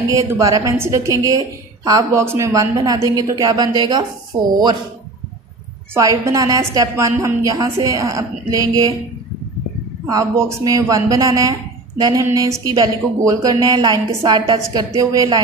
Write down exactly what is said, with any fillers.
दोबारा पेंसिल रखेंगे, half box में वन बना देंगे तो क्या बन जाएगा फोर। फाइव बनाना है, स्टेप वन हम यहाँ से लेंगे, हाफ बॉक्स में वन बनाना है, देन हमने इसकी वैल्यू को गोल करना है, लाइन के साथ टच करते हुए लाइन